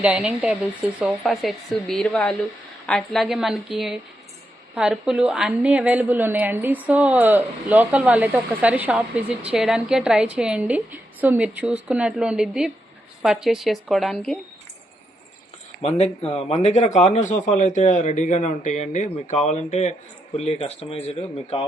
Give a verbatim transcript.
Dining tables, sofa sets, బీరువాలు, అట్లాగే మనకి పరుపులు అన్నీ అవైలబుల్ ఉన్నాయండి. సో లోకల్ వాళ్ళైతే ఒక్కసారి షాప్ విజిట్ చేయడానికే ట్రై చేయండి. సో మీరు చూసుకున్నట్లు ఉండిద్ది పర్చేస్ చేసుకోవడానికి. మన దగ్గర మన దగ్గర కార్నర్ సోఫాలు అయితే రెడీగానే ఉంటాయండి. మీకు కావాలంటే ఫుల్లీ కస్టమైజ్డ్ మీకు